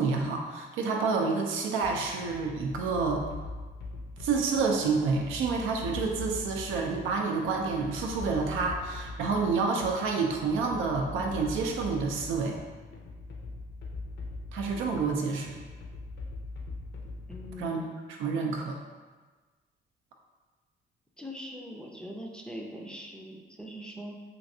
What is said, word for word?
也好，对他抱有一个期待是一个自私的行为，是因为他觉得这个自私是你把你的观点输出给了他，然后你要求他以同样的观点接受你的思维，他是这么给我解释，不知道你有什么认可？就是我觉得这个是，就是说。